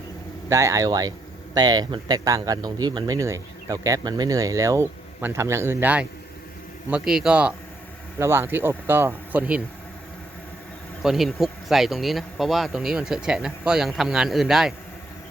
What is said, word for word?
ได้ไอไวแต่มันแตกต่างกันตรงที่มันไม่เหนื่อยเตาแก๊สมันไม่เหนื่อยแล้วมันทำอย่างอื่นได้เมื่อกี้ก็ระหว่างที่อบก็คนหินคนหินคลุกใส่ตรงนี้นะเพราะว่าตรงนี้มันเฉอะแฉะนะก็ยังทำงานอื่นได้